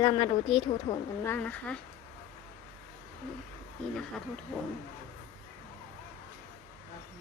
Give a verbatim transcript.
เรามาดูที่ทูโทนกันบ้างนะคะนี่นะคะทูโทน